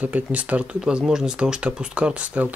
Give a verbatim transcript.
Опять не стартует, возможно, из-за того, что я пусткарту ставил.